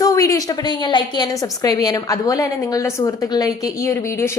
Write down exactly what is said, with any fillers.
so video ഇഷ്ടപ്പെട്ടു കഴിഞ്ഞാൽ like ചെയ്യാനും സബ്സ്ക്രൈബ് ചെയ്യാനും അതുപോലെ തന്നെ നിങ്ങളുടെ സുഹൃത്തുക്കളിലേക്ക് ഈ ഒരു വീഡിയോ